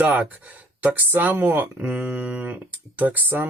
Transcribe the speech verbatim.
Так, так само, так само